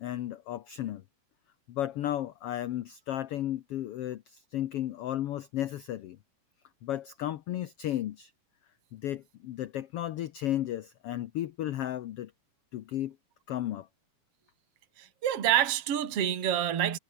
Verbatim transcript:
and optional. But now I am starting to it's thinking almost necessary. But companies change, they, the technology changes, and people have the, to keep come up. Yeah, that's true thing. Uh, like